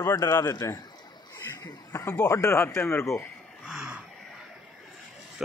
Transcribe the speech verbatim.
बहुत डरा देते हैं बहुत डराते हैं मेरे को।